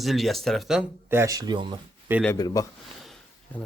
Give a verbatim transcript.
Zil yaz tərəfdən dəyişiklik olunur. Belə bir bax.